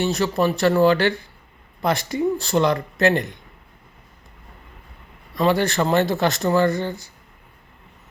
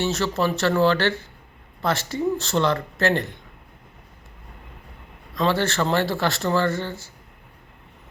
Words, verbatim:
তিনশো পঞ্চান্ন ওয়াটের পাঁচটি সোলার প্যানেল। আমাদের সম্মানিত কাস্টমারের